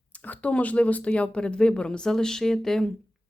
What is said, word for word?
хто, можливо, стояв перед вибором залишити